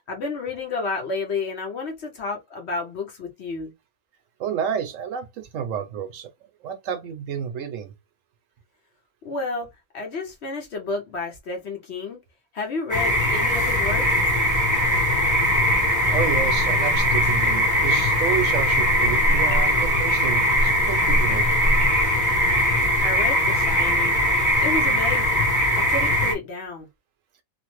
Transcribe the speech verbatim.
I've been reading a lot lately and I wanted to talk about books with you. Oh, nice. I love to talk about books. What have you been reading? Well, I just finished a book by Stephen King. Have you read any of his work? Oh, yes, I love Stephen King. His stories are so creepy and interesting. What did you read? I read The Shining. It was amazing. I couldn't put it down.